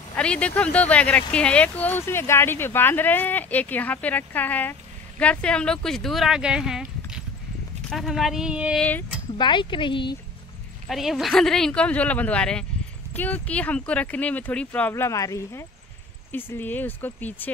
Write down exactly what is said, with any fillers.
अरे ये देखो हम दो बैग रखे हैं, एक वो उसमें गाड़ी पे बांध रहे हैं, एक यहाँ पे रखा है। घर से हम लोग कुछ दूर आ गए हैं और हमारी ये बाइक रही और ये बांध रहे, इनको हम झोला बंधवा रहे हैं क्योंकि हमको रखने में थोड़ी प्रॉब्लम आ रही है, इसलिए उसको पीछे